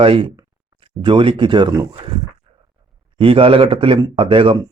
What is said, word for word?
ആയി ജോലിക്ക് ചേർന്നു. ഈ കാലഘട്ടത്തിലും അദ്ദേഹം